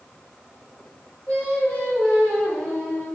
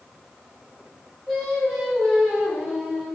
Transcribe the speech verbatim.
(no speech)